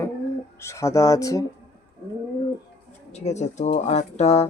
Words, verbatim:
সাদা আছে, ঠিক আছে। তো আর একটা